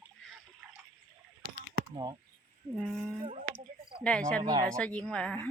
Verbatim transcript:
น้องได้ชำนี้แล้วซะยิงว่ะ